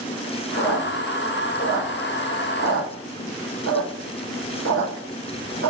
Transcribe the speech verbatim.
(no speech)